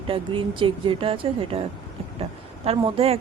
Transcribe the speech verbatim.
একটা green check যেটা আছে সেটা একটা, তার মধ্যে